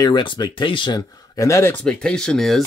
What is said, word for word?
expectation, and that expectation is